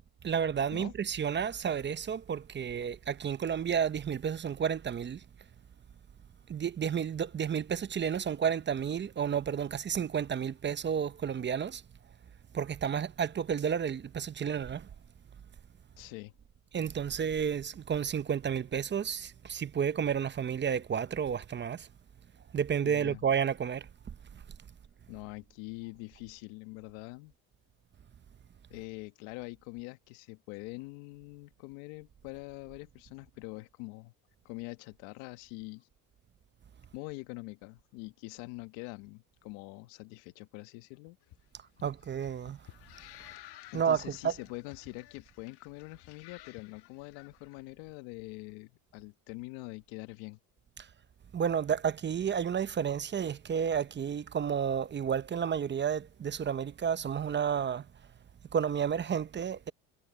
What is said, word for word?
La verdad me ¿no? impresiona saber eso porque aquí en Colombia diez mil pesos son cuarenta mil. diez mil diez mil pesos chilenos son cuarenta mil, o no, perdón, casi cincuenta mil pesos colombianos, porque está más alto que el dólar el peso chileno, ¿no? Sí. Entonces, con cincuenta mil pesos, si puede comer una familia de cuatro o hasta más. Depende de lo Ya. que vayan a comer. No, aquí difícil, en verdad. Eh, claro, hay comidas que se pueden comer eh, para varias personas, pero es como comida chatarra, así muy económica. Y quizás no quedan como satisfechos, por así decirlo. Ok. No, aquí, Entonces sí, se puede considerar que pueden comer una familia, pero no como de la mejor manera de, al término de quedar bien. bueno, de- aquí hay una diferencia y es que aquí, como igual que en la mayoría de, de Sudamérica, somos una economía emergente.